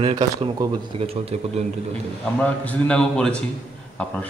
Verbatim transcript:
কাজকর্ম কবে থেকে চলছে, কতদিন ধরে চলছে? আমরা কিছুদিন আগেও করেছি আপনার